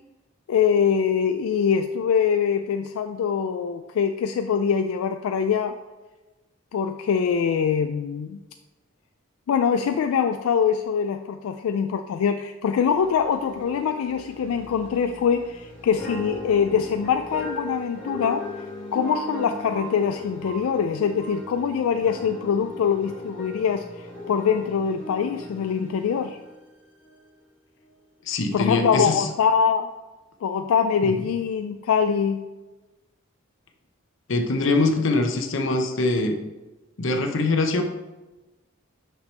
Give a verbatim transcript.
eh, y estuve pensando qué, qué se podía llevar para allá, porque, bueno, siempre me ha gustado eso de la exportación e importación, porque luego otra, otro problema que yo sí que me encontré fue que si eh, desembarca en Buenaventura, ¿cómo son las carreteras interiores? Es decir, ¿cómo llevarías el producto, lo distribuirías por dentro del país, en el interior? Sí, por tenía, ejemplo, a Bogotá, Bogotá, Medellín, Cali. Eh, tendríamos que tener sistemas de, de refrigeración.